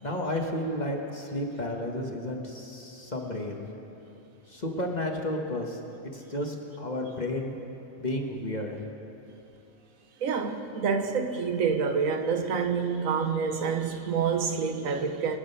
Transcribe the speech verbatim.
Now I feel like sleep paralysis isn't some rare supernatural curse. It's just our brain being weird. Yeah, that's the key takeaway. Understanding calmness and small sleep habit can